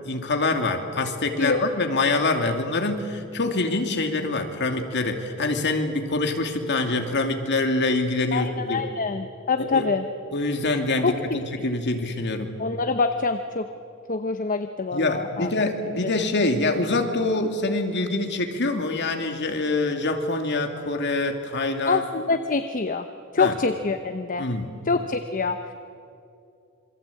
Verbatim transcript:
İnkalar var, Aztekler var ve Mayalar var. Bunların çok ilginç şeyleri var, piramitleri. Hani senin bir konuşmuştuk daha önce, piramitlerle ilgileniyorsun Aynen diye. aynen. Tabii O, tabii. o yüzden yani Çok dikkatini çekebileceğini düşünüyorum. onlara bakacağım. Çok çok hoşuma gitti vallahi. Ya bir de bir de şey ya, Uzak Doğu senin ilgini çekiyor mu? Yani J- e, Japonya, Kore, Tayland. Aslında çekiyor. Çok Ha. çekiyor hem de. Hmm. Çok çekiyor.